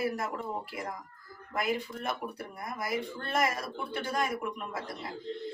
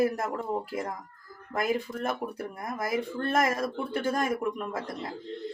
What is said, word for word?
இருந்தால் கூட ஓகே தான். வயிறு ஃபுல்லாக கொடுத்துருங்க. வயிறு ஃபுல்லாக ஏதாவது கொடுத்துட்டு தான் இது கொடுக்கணும் பார்த்துங்க.